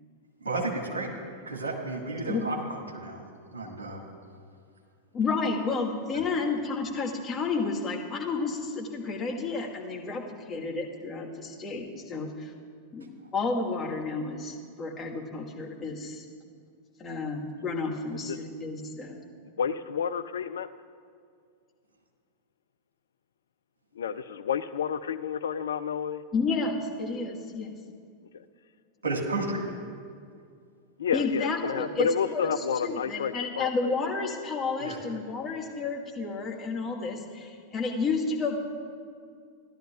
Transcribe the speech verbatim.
Well, I think it's great because that I mean we do that aquaculture now. And, uh, right. Well, then Contra Costa County was like, "Wow, this is such a great idea," and they replicated it throughout the state. So all the water now is for agriculture is uh, runoff from is, is uh, wastewater treatment. No, this is wastewater treatment you're talking about, Melody? Yes, it is, yes. Okay. But it's post-treated. Yeah, exactly. Yeah. It's it post-treatment, and, and the water is polished, and the water is very pure, and all this, and it used to go